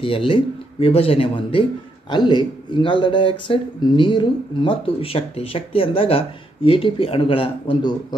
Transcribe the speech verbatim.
ರೀತಿಯಲ್ಲಿ ವಿಭಜನೆ ಹೊಂದಿ ಅಲ್ಲಿ ಇಂಗಾಲದ ಡೈಆಕ್ಸೈಡ್, ನೀರು ಮತ್ತು ಶಕ್ತಿ ಶಕ್ತಿ ಅಂದಾಗ ಎ ಟಿ ಪಿ ಅಣುಗಳ ಒಂದು